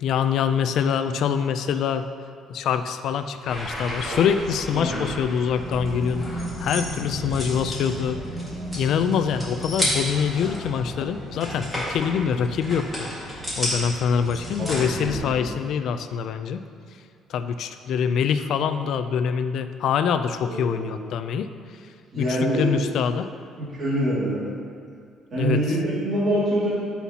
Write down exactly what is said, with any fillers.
Yan Yan mesela, Uçalım mesela şarkısı falan çıkarmışlardı. Sürekli smaç basıyordu, uzaktan geliyordu. Her türlü smaç basıyordu. İnanılmaz yani, o kadar domine ediyordu ki maçları. Zaten Türkiye Ligi'nde rakibi yok. O dönem Fenerbahçe'nin. Bu Veseli sayesindeydi aslında bence. Tabii üçlükleri, Melih falan da döneminde hala da çok iyi oynuyor hatta Melih. Üçlüklerin yani, üstadı. Evet. Yani